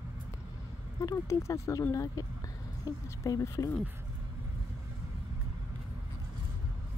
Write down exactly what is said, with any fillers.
I don't think that's Little Nugget. I think that's Baby Floof.